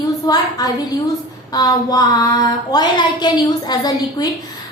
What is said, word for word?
use what? I will use uh, oil I can use as a liquid.